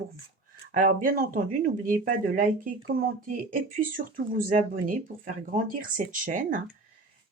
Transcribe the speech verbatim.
pour vous. Alors bien entendu, n'oubliez pas de liker, commenter et puis surtout vous abonner pour faire grandir cette chaîne.